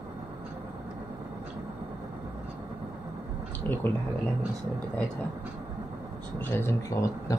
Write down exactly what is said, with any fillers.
هي كل حاجة لها المقاسات بتاعتها، بس مش عايزين نتلخبط